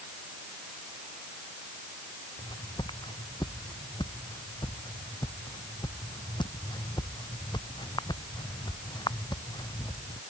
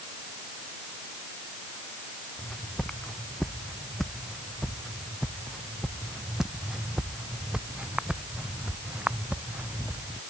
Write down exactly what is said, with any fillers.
(no speech)